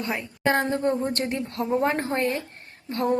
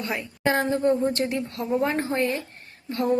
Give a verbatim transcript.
হয়। নিত্যানন্দ প্রভু যদি ভগবান হয়ে ভগবান